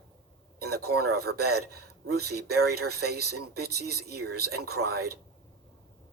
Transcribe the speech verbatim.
In the corner of her bed, Ruthie buried her face in Bitsy's ears and cried.